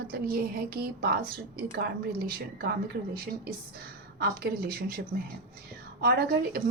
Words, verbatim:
मतलब ये है कि पास्ट कार्मिक रिलेशन कार्मिक रिलेशन इस आपके रिलेशनशिप में है। और अगर